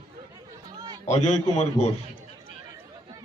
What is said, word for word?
Ajay Kumar Ghosh.